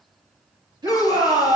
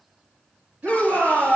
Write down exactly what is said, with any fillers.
(no speech)